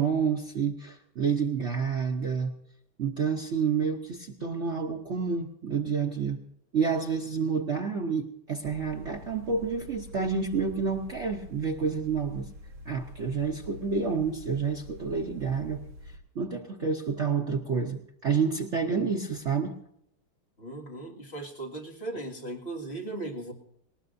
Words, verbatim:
Beyoncé, Lady Gaga. Então, assim, meio que se tornou algo comum no dia a dia. E às vezes mudar e essa realidade é um pouco difícil, tá? A gente meio que não quer ver coisas novas. Ah, porque eu já escuto Beyoncé, eu já escuto Lady Gaga. Não tem por que eu escutar outra coisa. A gente se pega nisso, sabe? Uhum, e faz toda a diferença. Inclusive, amigo,